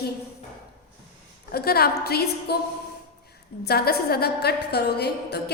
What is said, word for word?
अगर आप ट्रीज़ को ज़्यादा से ज़्यादा कट करोगे तो